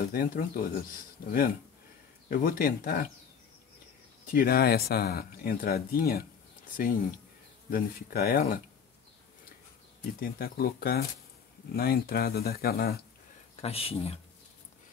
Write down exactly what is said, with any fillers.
Elas entram todas, tá vendo? Eu vou tentar tirar essa entradinha sem danificar ela e tentar colocar na entrada daquela caixinha.